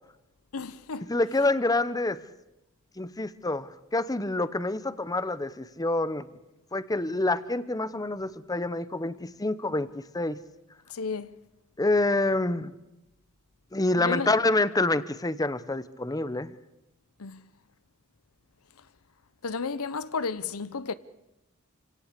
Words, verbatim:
Y si le quedan grandes, insisto, casi lo que me hizo tomar la decisión fue que la gente más o menos de su talla me dijo veinticinco, veintiséis. Sí. Eh, y lamentablemente el veintiséis ya no está disponible. Pues yo me diría más por el cinco que